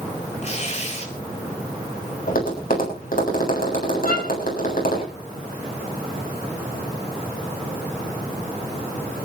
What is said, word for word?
(no speech)